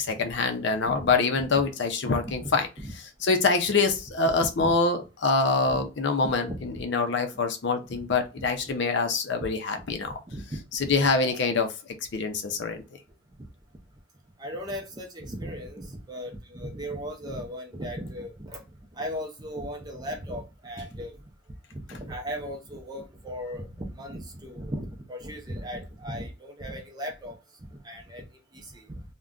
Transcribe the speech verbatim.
second hand and all, but even though it's actually working fine. So it's actually a, s- a- a small uh, you know moment in, in our life, or small thing, but it actually made us uh, very happy now. So do you have any kind of experiences or anything? I don't have such experience, but uh, there was uh, one that uh, I also want a laptop, and uh, I have also worked for months to purchase it. I, I don't have any laptops and any P C.